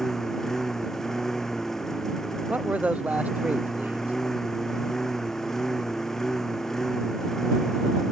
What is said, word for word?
What were those last three?